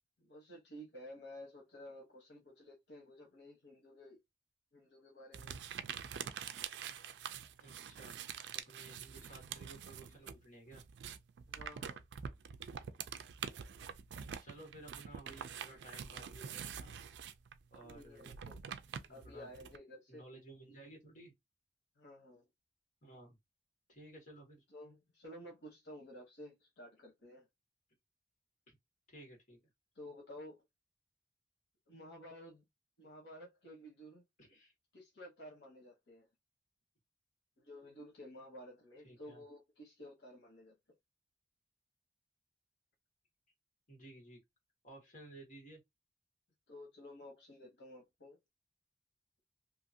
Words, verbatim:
बस ठीक है। मैं सोच रहा क्वेश्चन पूछ लेते हैं कुछ अपने हिंदू के हिंदू के बारे में। अच्छा, अपनी हिंदू शास्त्र के ऊपर क्वेश्चन पूछने हैं क्या? हाँ हाँ, चलो फिर अपना वही थोड़ा टाइम पास भी हो जाएगा और अभी आए थे इधर से, नॉलेज भी मिल जाएगी थोड़ी। हाँ हाँ हाँ ठीक है, चलो फिर। तो चलो मैं पूछता हूँ, फिर आपसे स्टार्ट करते हैं। ठीक है ठीक है। तो बताओ, महाभारत महाभारत के विदुर किसके अवतार माने जाते हैं? जो विदुर थे महाभारत में, ठीक तो है। वो किसके अवतार माने जाते हैं? जी जी, ऑप्शन दे दीजिए। तो चलो मैं ऑप्शन देता हूँ आपको।